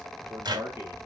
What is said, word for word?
or darky.